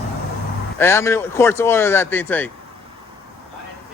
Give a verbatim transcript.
Hey, how many quarts of oil did that thing take?